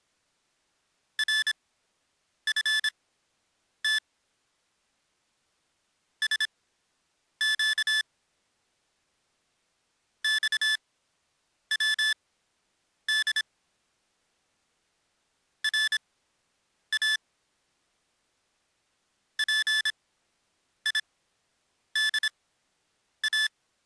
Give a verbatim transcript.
(no speech)